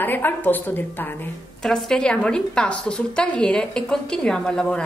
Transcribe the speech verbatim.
al posto del pane. Trasferiamo l'impasto sul tagliere e continuiamo a lavorare.